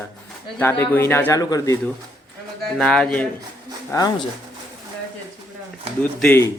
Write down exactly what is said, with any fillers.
તાપે ગોઈના ચાલુ કરી દીધું ના જે આ શું છે દૂધી